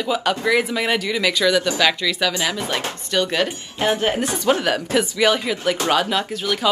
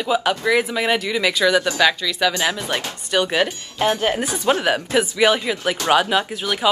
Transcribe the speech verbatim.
What upgrades am I gonna do to make sure that the factory seven M is like still good? And, uh, and this is one of them, because we all hear that like Rodnock is really common.